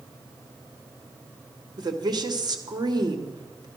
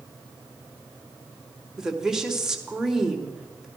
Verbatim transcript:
With a vicious scream,